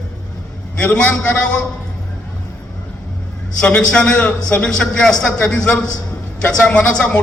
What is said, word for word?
निर्माण करावं. समीक्षाने समीक्षक जे असतात त्यांनी जर त्याचा मनाचा